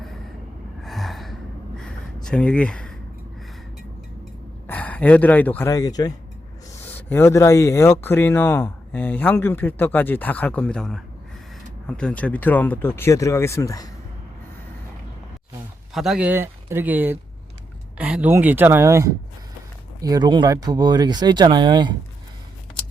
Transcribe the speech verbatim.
참 여기 에어드라이도 갈아야겠죠. 에어드라이, 에어클리너, 예, 향균 필터까지 다 갈 겁니다 오늘. 아무튼 저 밑으로 한번 또 기어 들어가겠습니다. 자, 바닥에 이렇게 놓은 게 있잖아요. 이게 롱라이프 뭐 이렇게 써 있잖아요.